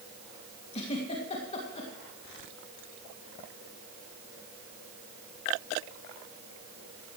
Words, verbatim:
(no speech)